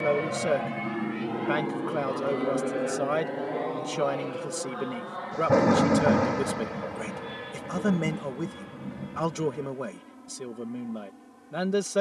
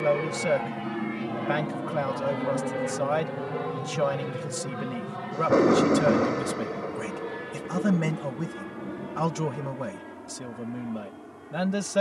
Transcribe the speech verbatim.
This uh, bank of clouds over us to the side and shining little sea beneath. Abruptly she turned and whispered, "Greg, if other men are with him, I'll draw him away." Silver moonlight. And as